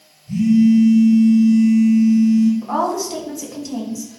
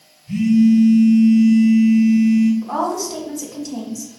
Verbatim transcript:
For all the statements it contains,